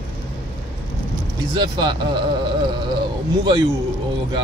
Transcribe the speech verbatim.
iz F A uh, uh, muvaju ovoga